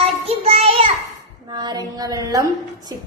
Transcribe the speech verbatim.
നാരങ്ങ വെള്ളം.